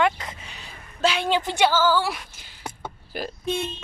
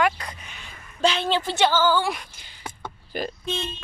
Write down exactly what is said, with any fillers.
Bye yapacağım.